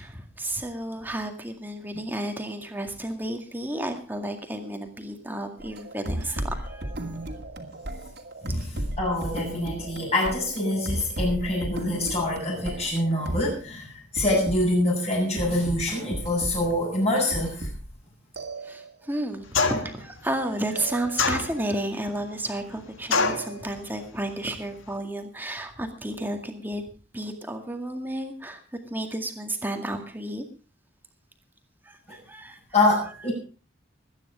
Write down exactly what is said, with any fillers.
So, have you been reading anything interesting lately? I feel like I'm in a bit of a reading slump. Oh, definitely. I just finished this incredible historical fiction novel set during the French Revolution. It was so immersive. Hmm. Oh, that sounds fascinating. I love historical fiction, but sometimes I find the sheer volume of detail can be a bit overwhelming. What made this one stand out for you? Uh,